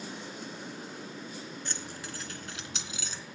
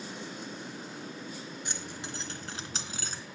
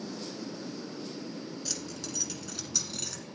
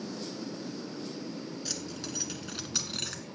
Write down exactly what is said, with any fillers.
(no speech)